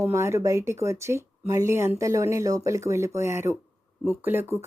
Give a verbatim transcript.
ఓ మారు బయటికి వచ్చి మళ్ళీ అంతలోనే లోపలికి వెళ్ళిపోయారు. ముక్కులకు